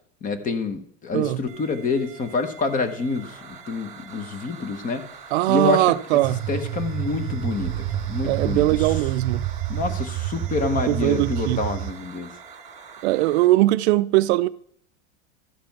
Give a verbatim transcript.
né? Tem a Ah, estrutura dele, são vários quadradinhos, tem os vidros, né? E eu acho ah, essa tá. estética muito bonita, cara, muito É, é bem bonita. legal mesmo. Nossa, eu super Tô amaria vendo pilotar aqui. um avião desse. É, eu, eu nunca tinha prestado